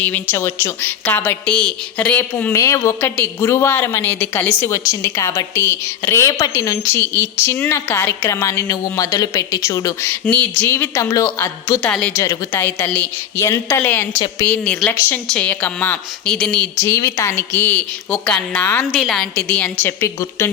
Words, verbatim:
జీవించవచ్చు. కాబట్టి రేపు మే ఒకటి గురువారం అనేది కలిసి వచ్చింది కాబట్టి రేపటి నుంచి ఈ చిన్న కార్యక్రమాన్ని నువ్వు మొదలుపెట్టి చూడు. నీ జీవితంలో అద్భుతాలే జరుగుతాయి తల్లి. ఎంతలే అని చెప్పి నిర్లక్ష్యం చేయకమ్మా. ఇది నీ జీవితానికి ఒక నాంది లాంటిది అని చెప్పి గుర్తు